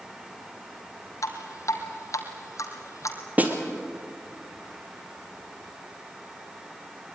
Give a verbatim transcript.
(no speech)